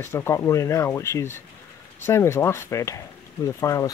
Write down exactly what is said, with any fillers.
I've got running now, which is same as last vid with the file